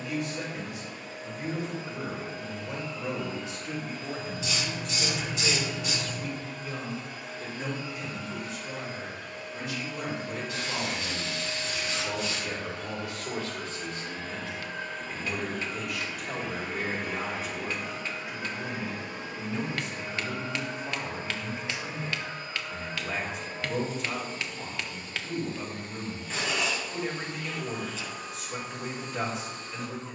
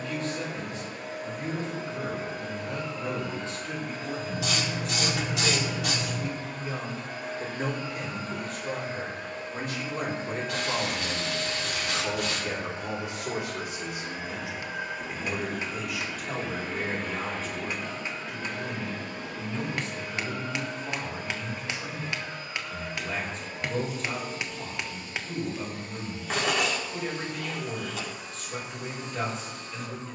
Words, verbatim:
few seconds, a beautiful girl in a white robe stood before him, so beautiful and sweet and young that no pen could describe her. When she learnt what had befallen him, she called together all the sorceresses in the country, in order that they should tell her where the eyes were to be laid, and noticed that the little good flower began to tremble, and at last rose out of the pot and flew about the room, put everything in order, swept away the dust, and went